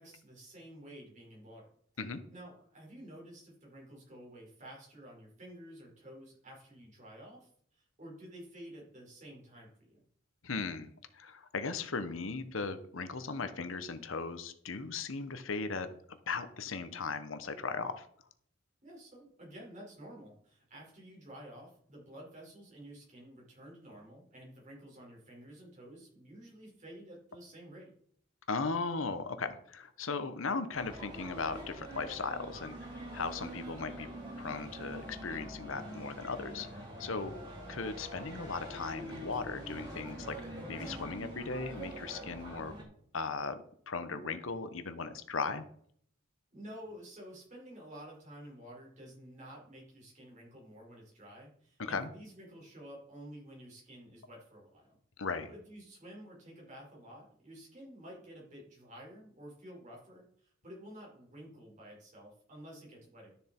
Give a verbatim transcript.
the same way being in water. Hmm. Now, have you noticed if the wrinkles go away faster on your fingers or toes after you dry off, or do they fade at the same time for you? Hmm. I guess for me, the wrinkles on my fingers and toes do seem to fade at about the same time once I dry off. Yeah, so again, that's normal. After you dry off, the blood vessels in your skin return to normal, and the wrinkles on your fingers and toes usually fade at the same rate. Oh, okay. So now I'm kind of thinking about different lifestyles and how some people might be prone to experiencing that more than others. So, could spending a lot of time in water doing things like maybe swimming every day make your skin more uh, prone to wrinkle even when it's dry? No, so spending a lot of time in water does not make your skin wrinkle more when it's dry, and Okay. these wrinkles show up only when your skin is wet for a while. Right. But if you swim or take a bath a lot, your skin might get a bit drier or feel rougher, but it will not wrinkle by itself unless it gets wet again.